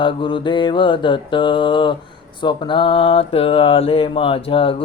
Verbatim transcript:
गुरुदेव दत्त स्वप्नात आले माझ्या